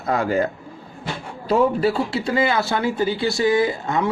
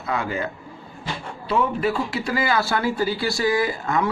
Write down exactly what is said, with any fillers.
आ गया। तो देखो कितने आसानी तरीके से हम